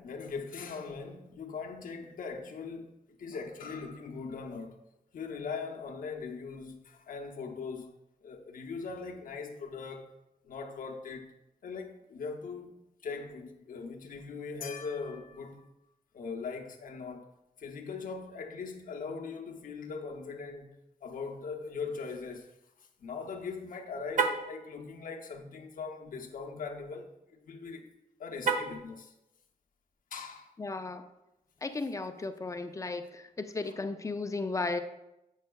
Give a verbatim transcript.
When gifting online, you can't check the actual it is actually looking good or not. You rely on online reviews and photos. Uh, reviews are like nice product, not worth it. And like you have to check which, uh, which review has a good uh, likes and not. Physical shops at least allowed you to feel the confident about the, your choices. Now the gift might arrive like looking like something from discount carnival. It will be a risky business. Yeah, I can get your point. Like, it's very confusing why